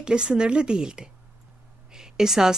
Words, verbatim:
sınırlı değildi. Esasında